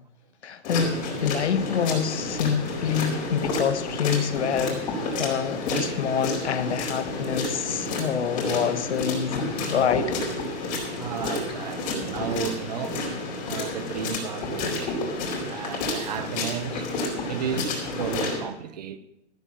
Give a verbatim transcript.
Uh, Life was simply because dreams were uh, small and happiness uh, was uh, easy, right? Uh, right. Now, you know, uh, the dreams are easy and happiness, it is always complicated.